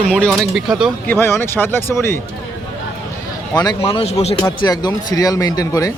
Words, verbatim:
মুড়ি অনেক বিখ্যাত কি ভাই, অনেক স্বাদ লাগছে মুড়ি। অনেক মানুষ বসে খাচ্ছে একদম সিরিয়াল মেনটেন করে।